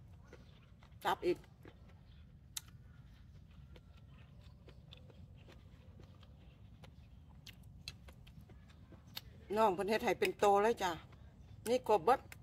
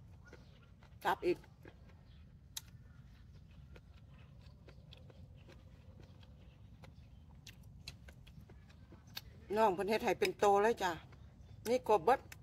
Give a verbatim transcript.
จับอีกน้องเพิ่นเฮ็ดให้เป็นโตเลยจ้ะนี่กบเบิด